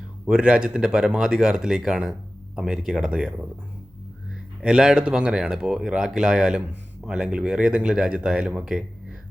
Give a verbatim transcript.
ഒരു രാജ്യത്തിൻ്റെ പരമാധികാരത്തിലേക്കാണ് അമേരിക്ക കടന്നു കയറുന്നത്. എല്ലായിടത്തും അങ്ങനെയാണ്. ഇപ്പോൾ ഇറാഖിലായാലും അല്ലെങ്കിൽ വേറെ ഏതെങ്കിലും രാജ്യത്തായാലും ഒക്കെ